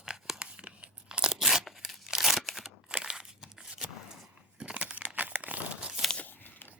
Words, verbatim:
(no speech)